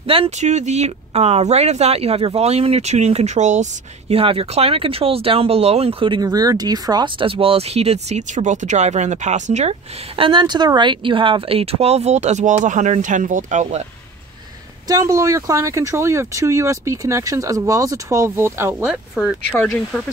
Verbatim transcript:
Then to the uh, right of that, you have your volume and your tuning controls. You have your climate controls down below, including rear defrost, as well as heated seats for both the driver and the passenger. And then to the right, you have a twelve volt as well as a one hundred ten volt outlet. Down below your climate control, you have two U S B connections as well as a twelve volt outlet for charging purposes.